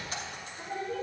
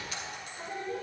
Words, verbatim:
(no speech)